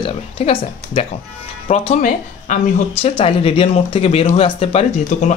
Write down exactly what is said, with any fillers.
যাবে ঠিক আছে। দেখো প্রথমে আমি হচ্ছে চাইলে রেডিয়ান মোড থেকে বের হয়ে আসতে পারি, যেহেতু কোনো